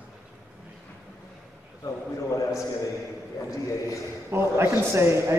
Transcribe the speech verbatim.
So we don't want to ask any M D A. Well, I can say. I